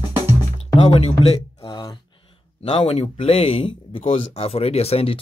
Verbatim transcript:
Now when you play, uh, now when you play, because I've already assigned it